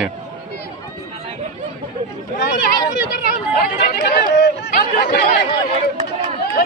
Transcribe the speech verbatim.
है।